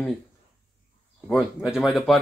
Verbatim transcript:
Bun, mergem mai departe.